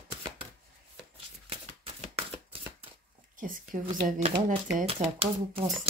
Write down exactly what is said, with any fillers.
Qu'est-ce que vous avez dans la tête? À quoi vous pensez?